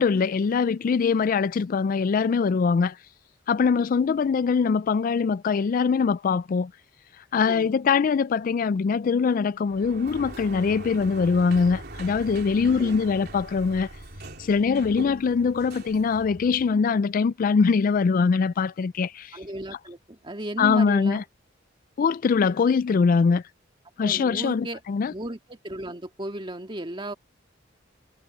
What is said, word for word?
மட்டும் இல்ல. எல்லா வீட்லயும் இதே மாரி அழைச்சிருப்பாங்க. எல்லாருமே வருவாங்க. அப்ப நம்ம சொந்த பந்தங்கள், நம்ம பங்காளி, மக்கா எல்லாருமே நம்ம பார்ப்போம். அ ம். இத தாண்டி வந்து பார்த்தீங்க அப்டின்னா, திருவிழா நடக்கும்போது ஊர் மக்கள் நெறைய பேர் வந்து வருவாங்கங்க. அதாவது வெளியூர்லேருந்து வேல பார்க்குறவங்க, சில நேரம் ம். வெளிநாட்டுலருந்து கூட பார்த்தீங்கன்னா, வெக்கேஷன் வந்து அந்த டைம் பிளான் பண்ணிலாம் வருவாங்க. நான் பார்த்துருக்கேன். அந்த விழாக்களுக்கு. அது எந்த மாரி ஆமாங்க. விழா? ஊர் திருவிழா, கோயில் திருவிழாங்க. அப்ப வருஷம் வருஷம் வந்து ஊருக்கே பார்த்தீங்கன்னா ஊருக்கே திருவிழா. அந்த கோவில்ல வந்து எல்லா